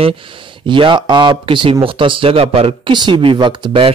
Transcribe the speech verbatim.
या आप किसी मुख्तस जगह पर किसी भी वक्त बैठ